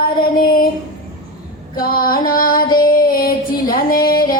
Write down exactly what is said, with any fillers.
കാണാതെ ചില നേരം